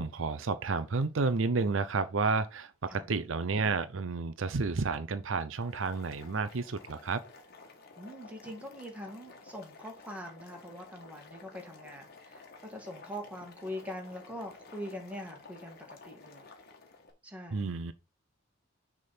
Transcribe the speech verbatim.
ผมขอสอบถามเพิ่มเติมนิดหนึ่งนะครับว่าปกติแล้วเนี่ยอืมจะสื่อสารกันผ่านช่องทางไหนมากที่สุดเหรอครับอืมจริงๆก็มีทั้งส่งข้อความนะคะเพราะว่ากลางวันเนี่ยก็ไปทำงานก็จะส่งข้อความคุยกันแล้วก็คุยกันเนี่ยค่ะคุยกันปกติเลยใช่อืม